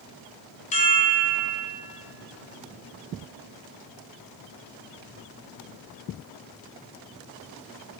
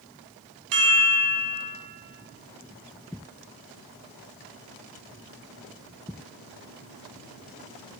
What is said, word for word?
(no speech)